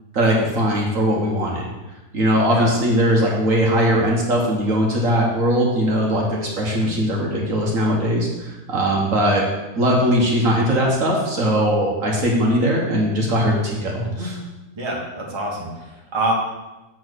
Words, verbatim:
that I could find for what we wanted. You know, obviously there's like way higher end stuff when you go into that world, you know, like the expression machines are ridiculous nowadays. Um, but luckily she's not into that stuff, so I saved money there and just got her a Tico. Yeah, that's awesome. Uh,